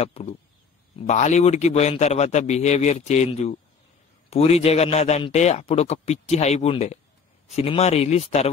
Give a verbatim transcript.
అప్పుడు బాలీవుడ్కి పోయిన తర్వాత బిహేవియర్ చేంజ్. పూరి జగన్నాథ్ అంటే అప్పుడు ఒక పిచ్చి హైప్ ఉండే. సినిమా రిలీజ్ తర్వాత